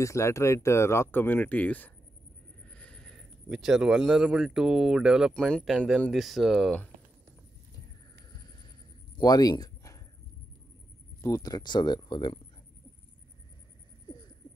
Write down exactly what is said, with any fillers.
These laterite uh, rock communities which are vulnerable to development and then this uh, quarrying. Two threats are there for them.